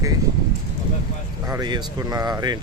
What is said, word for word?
ఆడ చేసుకున్న అరేంజ్